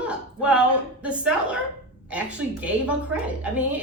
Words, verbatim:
Well, the seller actually gave a credit. I mean,